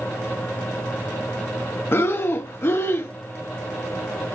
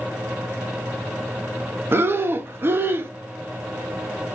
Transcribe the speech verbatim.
(no speech)